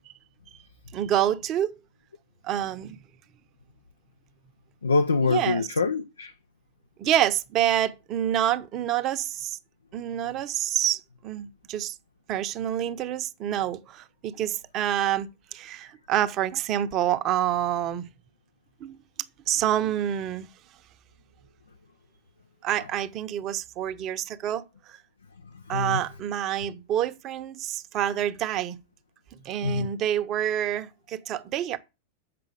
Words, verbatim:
Go to? Um, Go to where to the yes. church? Yes, but not not as not as mm, just personal interest. No, because um, uh, for example, um, some I I think it was four years ago. Uh, Mhm. my boyfriend's father died, and they were Catholic. They are.